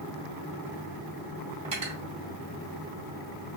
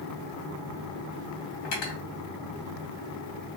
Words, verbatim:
(no speech)